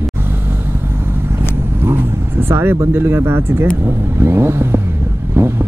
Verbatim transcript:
सारे बंदे लोग यहाँ पे आ चुके हैं।